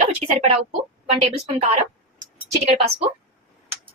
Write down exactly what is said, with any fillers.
రుచికి సరిపడా ఉప్పు, వన్ టేబుల్ స్పూన్ కారం, చిటికెడు పసుపు,